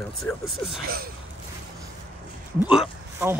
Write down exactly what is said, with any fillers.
Let's see how this is. Oh my.